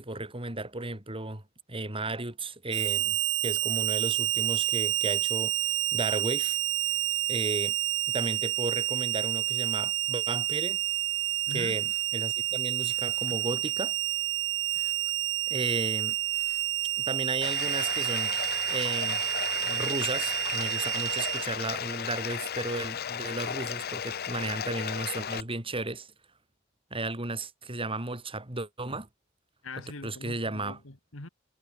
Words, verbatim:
puedo recomendar, por ejemplo, eh, Marius, eh, que es como uno de los últimos que, que ha hecho Darkwave. Eh, También te puedo recomendar uno que se llama Vampire, Ujú. que es así también música como gótica. Eh, También hay algunas que son eh, rusas. Me gusta mucho escuchar la, el Darkwave, pero el- de los rusos, porque manejan también unos tonos bien chéveres. Hay algunas que se llaman Molchat Doma, Ah, sí, lo otros que se conozco, lo llama ubico. Ujú.